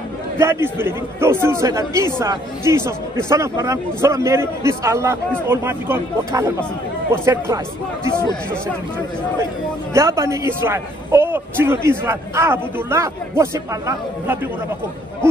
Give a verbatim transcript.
God is believing. Those who say that Isa, Jesus, the son of Maryam, the son of Mary, is Allah, is Almighty God, or Kal Masih, or said Christ. This is what Jesus said to me. Ya Bani Israel, oh children of Israel, Abdullah, worship Allah, Nabi Urabakum.